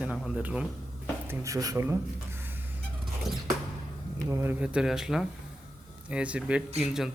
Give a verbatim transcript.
আমাদের রুম তিনশো ষোলো। রুমের ভেতরে আসলাম, এই যে বেড, তিনজন